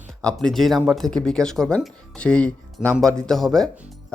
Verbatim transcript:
আপনি যেই নাম্বার থেকে বিকাশ করবেন সেই নাম্বার দিতে হবে